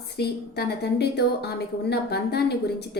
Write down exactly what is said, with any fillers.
శ్రీ తన తండ్రితో ఆమెకు ఉన్న బంధాన్ని గురించి